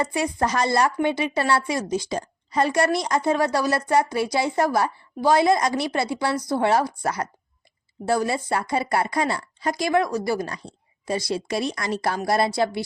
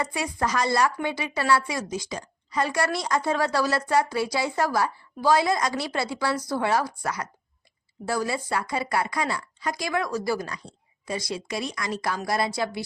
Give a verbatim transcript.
सहा लाख मेट्रिक टनाचे उद्दिष्ट. हलकर्णी अथर्व दौलतचा त्रेचाळीसावा बॉयलर अग्नी प्रतिपन्न सोहळा उत्साहात. दौलत साखर कारखाना हा केवळ उद्योग नाही तर शेतकरी आणि कामगारांच्या